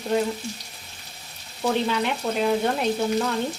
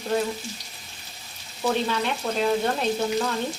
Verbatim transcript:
পরিমাণে প্রয়োজন, এই জন্য আমি